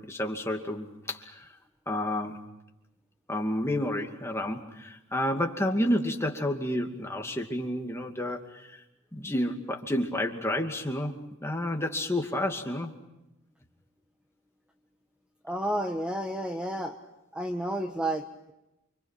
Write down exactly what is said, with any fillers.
some sort of uh, um, memory RAM. Uh, but have you noticed that how they're now shipping, you know, the Gen, Gen five drives, you know, ah, that's so fast, you know. Oh yeah, yeah, yeah. I know. It's like